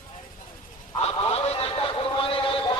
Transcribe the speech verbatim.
आप